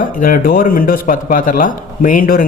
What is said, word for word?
இதோட door Windows பார்த்து பார்த்துடலாம். Main door